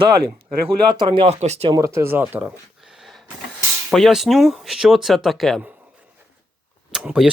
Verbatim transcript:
Далі, регулятор м'якості амортизатора. Поясню, що це таке. Поясню.